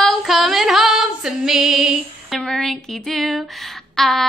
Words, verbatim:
Coming home to me. Rinky-doo.